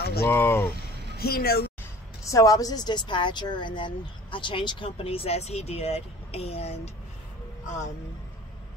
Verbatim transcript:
Whoa. He knows. So I was his dispatcher, and then I changed companies as he did, and um,